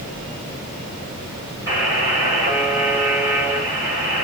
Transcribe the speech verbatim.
(no speech)